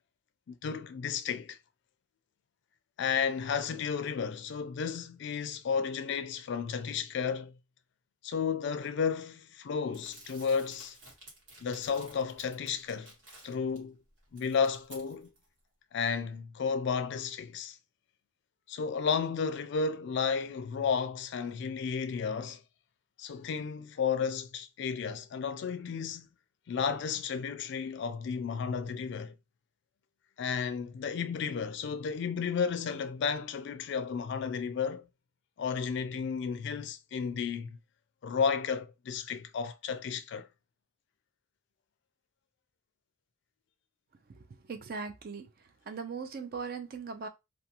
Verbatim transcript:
Durg district, and Hasdeo River. So this is originates from Chhattisgarh. So the river flows towards the south of Chhattisgarh through Bilaspur and Korba districts. So along the river lie rocks and hilly areas, so thin forest areas, and also it is largest tributary of the Mahanadi River and the Ib River. So the Ib River is a left bank tributary of the Mahanadi River, originating in hills in the Roygarh district of Chhattisgarh. Exactly. And the most important thing about